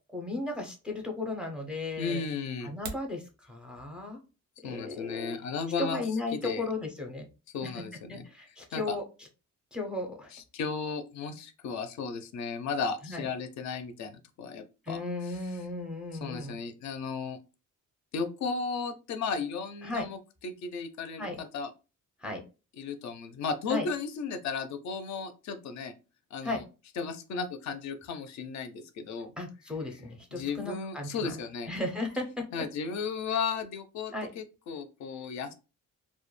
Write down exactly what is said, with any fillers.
こうみんなが知ってるところなのうで、ーん。穴場ですか？そうなんすね。ええ、穴場人がい好ないところきでですよね。そうなんですよね。秘なんか境秘境。秘境、もしくはそうですね、まだはい。知られてないみたいなとこはやっうんぱうんうんうそうなんんうん。すよね。あの、旅行って、まあ、いろんはい。な目的で行かれはい。る方はい。いると思うんで、まあ、はい。東京に住んでたらどこもちょっとね、あの、はい。人が少なく感じるかもしんないんですけど、あ、そうですね。人少なく自分そうで感じます。すよね。だから自分は旅行ってはい。結構こう、や